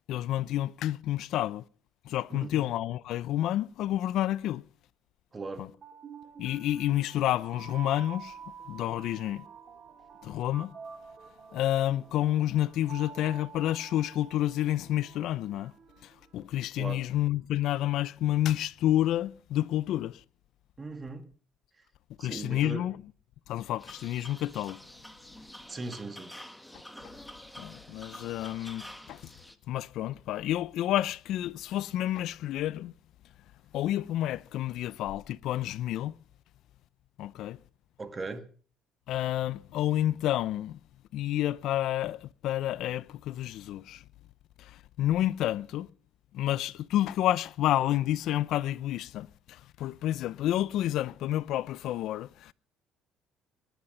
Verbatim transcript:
Eles mantinham tudo como estava. Só que metiam Uhum. lá um rei romano a governar aquilo. Claro. Pronto. E, e- e misturavam os romanos, da origem de Roma, ahm, com os nativos da terra para as suas culturas irem se misturando, não é? O Claro. cristianismo não foi nada mais que uma mistura de culturas. Uhum. O Sim, muita. cristianismo, estamos a falar de cristianismo católico, Sim, sim, sim. mas, ahm, mas pronto, pá, eu, eu acho que se fosse mesmo a escolher, ou ia para uma época medieval, tipo anos mil, ok? Ok. Ahm, ou então ia para, para a época de Jesus. No entanto, mas tudo que eu acho que vai além disso é um bocado egoísta. Porque, por exemplo, eu utilizando para o meu próprio favor,